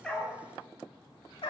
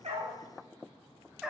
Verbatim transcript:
(no speech)